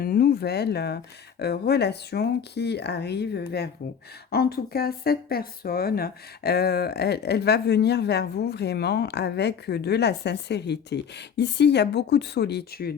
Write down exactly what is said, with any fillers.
nouvelle euh, relation qui arrive vers vous. En tout cas, cette personne, euh, elle, elle va venir vers vous vraiment avec de la sincérité. Ici, il y a beaucoup de solitude.